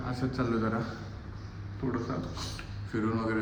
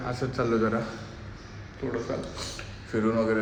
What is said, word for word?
असंच चाललं जरा थोडंसं फिरून वगैरे